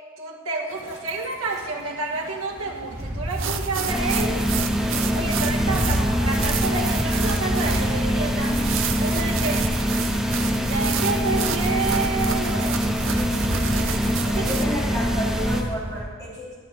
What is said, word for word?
tú te gusta, si hay una canción que tal vez a ti no te gusta, y tú la escuchas de él, y entonces pasa como cantando de él, no es una canción de él, es una canción de una forma, es que